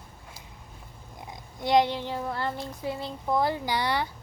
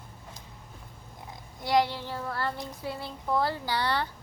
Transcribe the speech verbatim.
Yan, yun yung aming swimming pool na